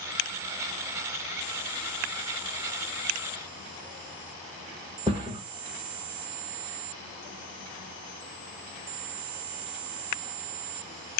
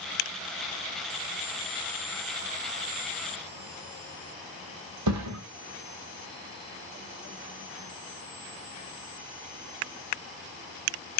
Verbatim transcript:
(no speech)